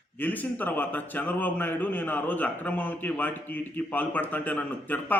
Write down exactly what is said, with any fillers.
గెలిచిన తర్వాత చంద్రబాబు నాయుడు నేను ఆ రోజు అక్రమానికి వాటికి వీటికి పాల్పడతాంటే నన్ను తిడతా